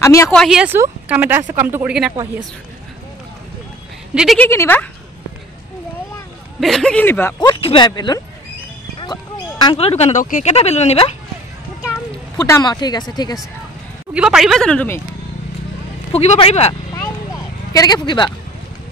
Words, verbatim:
আমি আকৌ আহি আছোঁ কাম এটা আছে কামটো কৰি কিনে আকৌ আহি আছোঁ দিদি কি কিনিবা বেলুন কিনিবা ক'ত কিবা বেলুন আংকুলৰ দোকানত অ'কে কেইটা বেলুন আনিবা ফুটাম অঁ ঠিক আছে ঠিক আছে ফুকিব পাৰিবা জানো তুমি ফুকিব পাৰিবা কেনেকৈ ফুকিবা